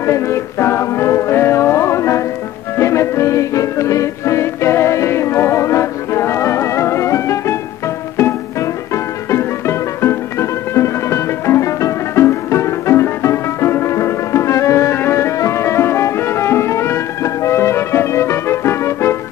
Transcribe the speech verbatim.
Τη νύχτα μου αιώνας και με πνίγει θλίψη και η μοναξιά.